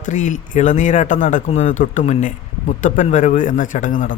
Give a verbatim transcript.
രാത്രിയിൽ ഇളനീരാട്ടം നടക്കുന്നതിന് തൊട്ടു മുന്നേ മുത്തപ്പൻ വരവ് എന്ന ചടങ്ങ് നടന്നു.